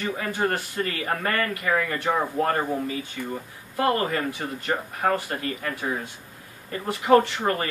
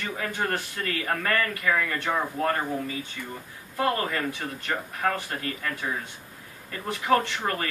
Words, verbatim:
you enter the city, a man carrying a jar of water will meet you. Follow him to the house that he enters. It was culturally